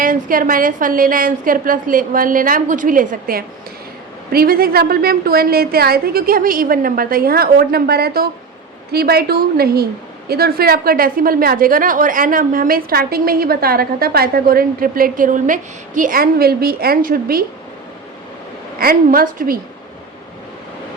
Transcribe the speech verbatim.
N square minus one लेना है, N square plus one लेना है, हम कुछ भी ले सकते हैं। प्रीवियस एग्जाम्पल में हम टू एन लेते आए थे क्योंकि हमें इवन नंबर था, यहाँ ऑड नंबर है तो थ्री बाई टू नहीं, ये तो फिर आपका डेसिमल में आ जाएगा ना। और एन हमें स्टार्टिंग में ही बता रखा था पाइथागोरियन ट्रिपलेट के रूल में कि N will be, N should be, N must be